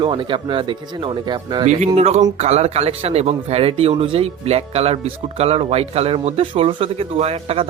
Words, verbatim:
অনেকে আপনারা দেখেছেন, অনেকে আপনারা বিভিন্ন রকম কালার কালেকশন এবং ভ্যারাইটি অনুযায়ী black colour, biscuit colour, white কালারের মধ্যে ষোলোশো থেকে দু হাজার টাকা